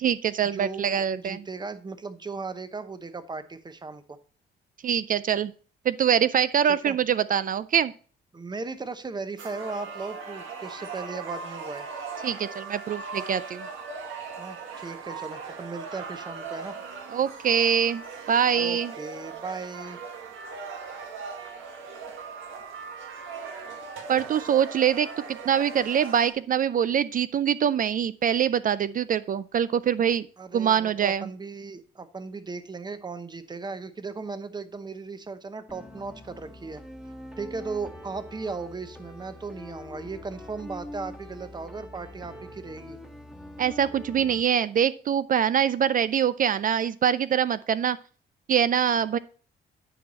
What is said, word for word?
ठीक है, चल जो बेट लगा देते हैं। जीतेगा, मतलब जो हारेगा वो देगा पार्टी फिर शाम को। ठीक है चल। फिर तू वेरीफाई कर और ठीक फिर है, मुझे बताना, ओके। मेरी तरफ से वेरीफाई हो, आप लोग प्रूफ कि उससे पहले या बाद में हुआ है। ठीक है चल, मैं प्रूफ लेके आती हूँ। हाँ, ठीक है चलो, अपन मिलते हैं फिर शाम को, है ना। Okay bye. Okay bye. पर तू सोच ले, देख तू कितना भी कर ले, बाय कितना भी बोल ले, जीतूंगी तो मैं ही, पहले ही बता देती हूँ तेरे को, कल को फिर भाई अरे गुमान वो हो तो जाए। अपन भी अपन भी देख लेंगे कौन जीतेगा, क्योंकि देखो मैंने तो एकदम, मेरी रिसर्च है ना टॉप नॉच कर रखी है। ठीक है, तो आप ही आओगे इसमें, मैं तो नहीं आऊंगा, ये कंफर्म बात है। आप ही गलत आओगे और पार्टी आप ही की रहेगी। ऐसा कुछ भी नहीं है, देख तू है ना, इस बार रेडी होके आना, इस बार की तरह मत करना कि है ना भाई